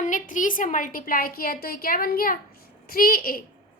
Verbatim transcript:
हमने थ्री से मल्टीप्लाई किया तो ये क्या बन गया थ्री ए।